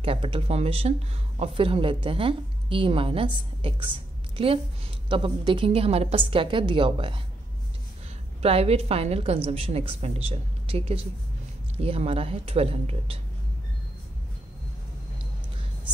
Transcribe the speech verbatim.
Capital formation, और फिर हम लेते हैं ई माइनस एक्स। क्लियर? तो अब अब देखेंगे हमारे पास क्या क्या दिया हुआ है। प्राइवेट फाइनल कंजम्पशन एक्सपेंडिचर, ठीक है जी, ये हमारा है ट्वेल्व हंड्रेड।